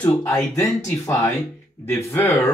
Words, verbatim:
to identify the verb